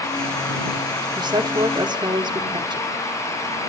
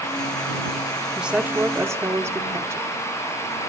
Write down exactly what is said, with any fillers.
The set worked as follows with Captain.